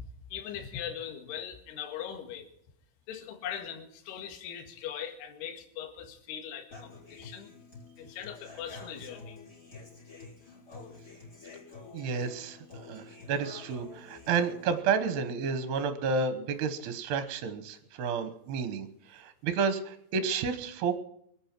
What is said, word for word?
even if we are doing well in our own way. This comparison slowly steals joy and makes purpose feel like a competition instead of a personal journey. Yes, uh, that is true. And comparison is one of the biggest distractions from meaning because it shifts focus